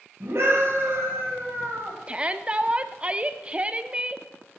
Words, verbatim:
ten dollars? Are you kidding me?